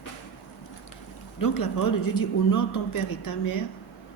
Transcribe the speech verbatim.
Donc la parole de Dieu dit: honore ton père et ta mère,